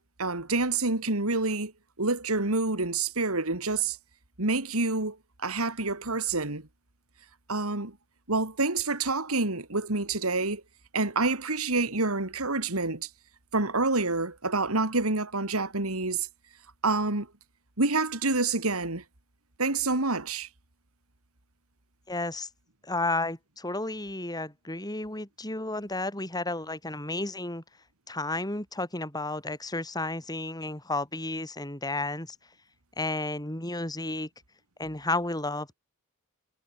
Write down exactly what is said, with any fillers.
Um, dancing can really lift your mood and spirit and just make you a happier person. Um, well, thanks for talking with me today, and I appreciate your encouragement from earlier about not giving up on Japanese. Um, we have to do this again. Thanks so much. Yes, I totally agree with you on that. We had a like an amazing time talking about exercising and hobbies and dance and music and how we love